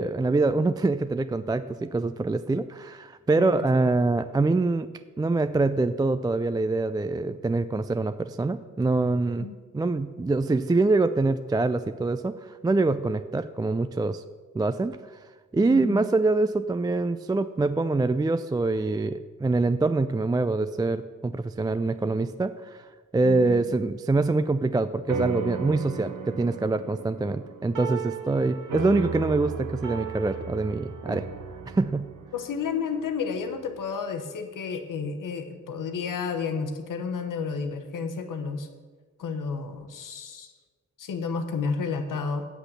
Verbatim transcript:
En la vida uno tiene que tener contactos y cosas por el estilo. Pero ah, a mí n- no me atrae del todo todavía la idea de tener que conocer a una persona. No, no, me- yo, si, si bien llego a tener charlas y todo eso, no llego a conectar como muchos lo hacen. Y más allá de eso también solo me pongo nervioso y en el entorno en que me muevo de ser un profesional, un economista, eh, se, se me hace muy complicado porque es algo bien, muy social que tienes que hablar constantemente. Entonces estoy, es lo único que no me gusta casi de mi carrera o de mi área. Posiblemente, mira, yo no te puedo decir que eh, eh, podría diagnosticar una neurodivergencia con los, con los síntomas que me has relatado,